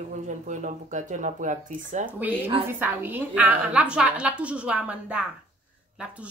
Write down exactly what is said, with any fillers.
Une jeune pour un homme pour carton pour actrice. Oui, nous c'est ça oui. Ah, l'a toujours joué Amanda. L'a toujours